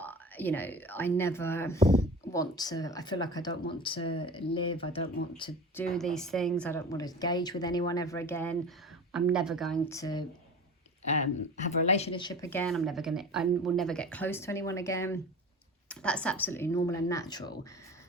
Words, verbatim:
you know, I never want to, I feel like I don't want to live, I don't want to do these things, I don't want to engage with anyone ever again. I'm never going to um, have a relationship again. I'm never going to, I will never get close to anyone again. That's absolutely normal and natural.